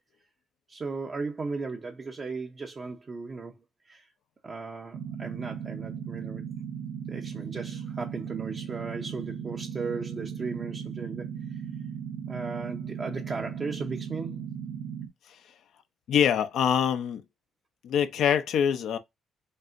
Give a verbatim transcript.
So, are you familiar with that? Because I just want to, you know, uh, I'm not. I'm not familiar with the X Men. Just happen to know. It's, uh, I saw the posters, the streamers, something like that. Uh, the other characters of X Men. Yeah, um, the characters. Uh,